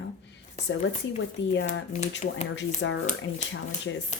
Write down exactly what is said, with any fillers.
So let's see what the uh, mutual energies are, or any challenges